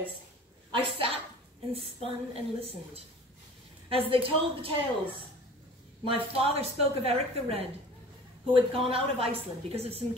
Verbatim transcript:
I sat and spun and listened. As they told the tales, my father spoke of Eric the Red, who had gone out of Iceland because of some